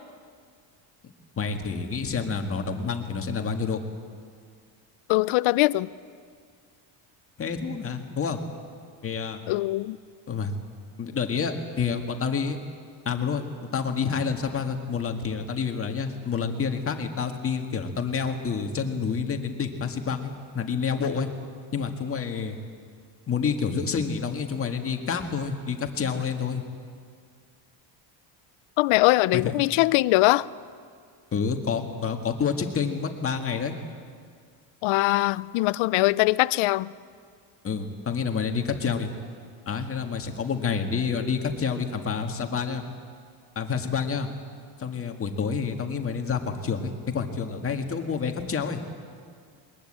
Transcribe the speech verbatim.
Mày thì nghĩ xem là nó đóng băng thì nó sẽ là bao nhiêu độ. Ừ thôi tao biết rồi. Thế thôi à, đúng không? Thì ừ. Mà đợt ý thì bọn tao đi à đúng rồi, tao còn đi hai lần Sapa. Một lần thì tao đi về đấy nhá, một lần kia thì khác thì tao đi kiểu là tao leo từ chân núi lên đến đỉnh Pasipang ấy, là đi leo bộ ấy. Nhưng mà chúng mày muốn đi kiểu dưỡng sinh thì tao nghĩ chúng mày nên đi cáp thôi, đi cáp treo lên thôi. Ơ mày ơi, ở đấy cũng đi trekking được á? Ừ, có có, có tour trekking mất ba ngày đấy. Wow, nhưng mà thôi mày ơi, tao đi cáp treo. Ừ, tao nghĩ là mày nên đi cáp treo đi. À, thế là mày sẽ có một ngày đi đi cáp treo đi khám phá Sapa nhá, à Pasipang nhá. Xong thì buổi tối thì tao nghĩ mày nên ra quảng trường ấy, cái quảng trường ở ngay cái chỗ mua vé cáp treo ấy.